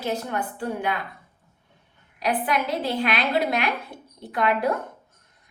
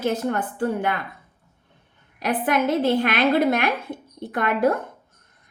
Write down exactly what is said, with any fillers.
Clarification వస్తుందా? Yes అండి, the hanged man ఈ కార్డు